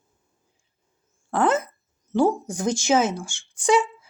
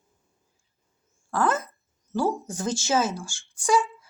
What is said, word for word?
А? Ну, звичайно ж, це